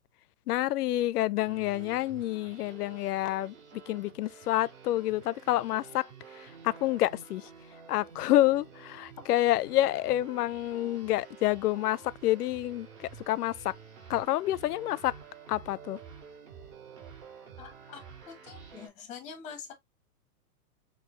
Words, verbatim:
Nari, kadang ya nyanyi, kadang ya bikin-bikin sesuatu gitu. Tapi kalau masak, aku enggak sih. Aku kayaknya emang nggak jago masak, jadi nggak suka masak. Kalau kamu biasanya masak apa tuh? A aku tuh biasanya masak